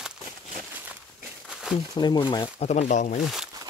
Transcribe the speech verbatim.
Đây mùi mẹ ở tao ban đòn mấy